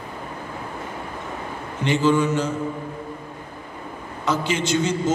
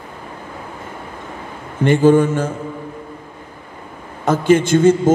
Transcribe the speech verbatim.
जेणेकरून आख्खे जिवीत